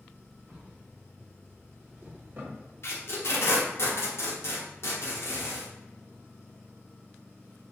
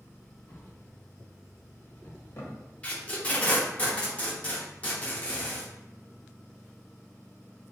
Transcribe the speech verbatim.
(no speech)